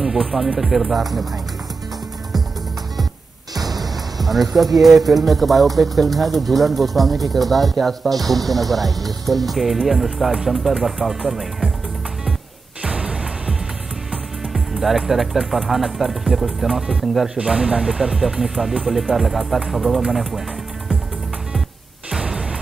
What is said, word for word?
गोस्वामी का किरदार निभाएंगे। अनुष्का की ये फिल्म एक बायोपिक फिल्म है जो झूलन गोस्वामी के किरदार के आसपास घूमते नजर आएगी। इस फिल्म के लिए अनुष्का जमकर वर्कआउट कर रही है। डायरेक्टर एक्टर फरहान अख्तर पिछले कुछ दिनों से सिंगर शिवानी दांडेकर से अपनी शादी को लेकर लगातार खबरों में बने हुए हैं।